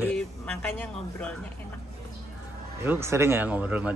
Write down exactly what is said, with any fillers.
Makanya ngobrolnya enak. Ibu sering ya ngobrol sama